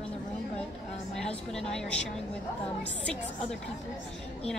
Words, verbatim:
in the room, but uh, my husband and I are sharing with um, six other people. You know.